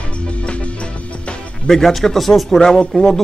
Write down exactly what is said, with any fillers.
Бегачката се ускорява от нула до